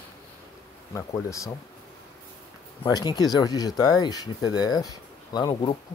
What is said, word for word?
na coleção. Mas quem quiser os digitais de P D F, lá no grupo